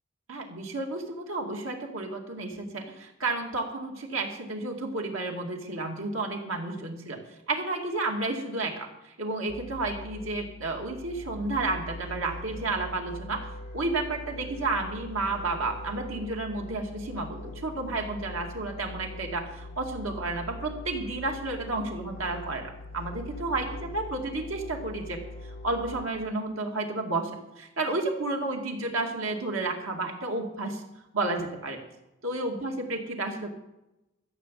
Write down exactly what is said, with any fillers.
হ্যাঁ, বিষয়বস্তুর মধ্যে অবশ্যই একটা পরিবর্তন এসেছে। কারণ তখন হচ্ছে কি একসাথে যৌথ পরিবারের মধ্যে ছিলাম। যেহেতু অনেক মানুষজন ছিল। এখন হয় কি যে আমরাই শুধু একা। এবং এক্ষেত্রে হয় কি যে আ ওই যে সন্ধ্যার আড্ডাটা বা রাতের যে আলাপ আলোচনা, ওই ব্যাপারটা দেখি যে আমি, মা, বাবা আমরা তিন জনের মধ্যে আসলে সীমাবদ্ধ। ছোট ভাই-বোন যারা আছে ওরা তেমন একটা এটা পছন্দ করে না বা প্রত্যেক দিন আসলে ওটাতে অংশগ্রহণ তারা করে না। আমাদের ক্ষেত্রেও হয় কি যে আমরা প্রতিদিন চেষ্টা করি যে অল্প সময়ের জন্য হতো হয়তোবা বসা। কারণ ওই যে পুরনো ঐতিহ্যটা আসলে ধরে রাখা বা একটা অভ্যাস বলা যেতে পারে। তো ওই অভ্যাসের প্রেক্ষিতে আসলে